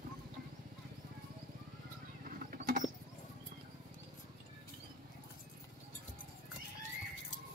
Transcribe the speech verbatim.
(no speech)